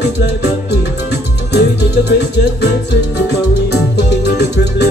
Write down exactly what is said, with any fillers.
play back queen. They take a page jet flights in to Paris, fucking with the privilege.